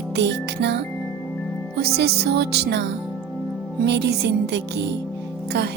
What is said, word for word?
देखना, उसे सोचना, मेरी जिंदगी का